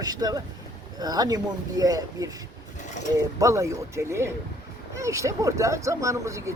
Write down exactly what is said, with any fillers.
İşte Honeymoon diye bir e, balayı oteli. E işte burada zamanımızı geçiriyoruz.